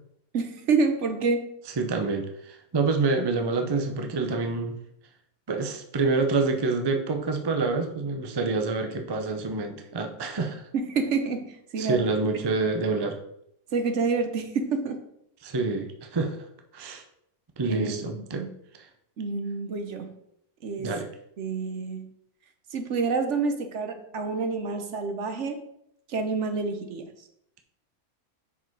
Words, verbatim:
¿Por qué? Sí, también. No, pues me, me llamó la atención porque él también, pues primero tras de que es de pocas palabras, pues me gustaría saber qué pasa en su mente. Ah, Sí, la sí, él no verdad, es mucho de, de hablar. se escucha divertido. Sí, listo. Te- Mm, Voy yo. dale. Este, si pudieras domesticar a un animal salvaje, ¿qué animal elegirías?